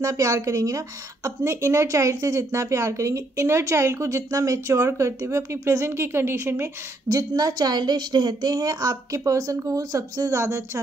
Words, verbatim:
जितना प्यार करेंगे ना, अपने इनर चाइल्ड से जितना प्यार करेंगे, इनर चाइल्ड को जितना मैच्योर करते हुए अपनी प्रेजेंट की कंडीशन में जितना चाइल्डिश रहते हैं, आपके पर्सन को वो सबसे ज़्यादा अच्छा